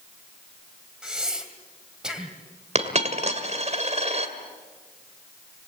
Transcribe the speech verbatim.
(no speech)